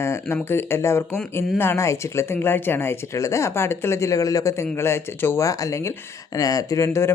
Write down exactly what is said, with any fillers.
നമുക്ക് എല്ലാവർക്കും ഇന്നാണ് അയച്ചിട്ടുള്ളത്, തിങ്കളാഴ്ചയാണ് അയച്ചിട്ടുള്ളത്. അപ്പോൾ അടുത്തുള്ള ജില്ലകളിലൊക്കെ തിങ്കളാഴ്ച ചൊവ്വ അല്ലെങ്കിൽ തിരുവനന്തപുരം